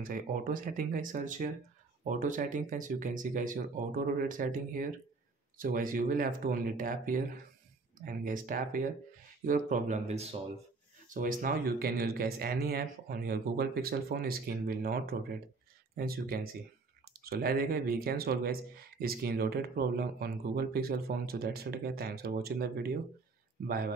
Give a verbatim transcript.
say auto setting guys, search here auto setting friends. You can see guys your auto rotate setting here. So guys you will have to only tap here and guys tap here, your problem will solve. So guys now you can use guys any app on your Google Pixel phone, screen will not rotate as you can see. So like that we can solve guys screen rotate problem on Google Pixel phone. So that's it guys, thanks for watching the video, bye bye.